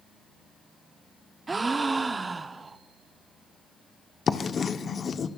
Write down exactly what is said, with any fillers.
(no speech)